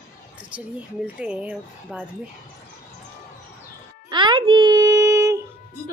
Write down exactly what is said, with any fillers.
तो चलिए मिलते हैं अब बाद में। आजी